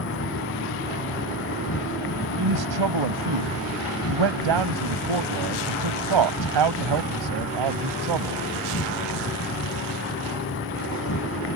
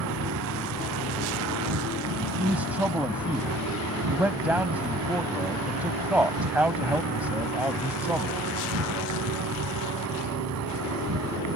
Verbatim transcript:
He's trouble and food. He went down into the fortress and took thought how to help himself out of his trouble.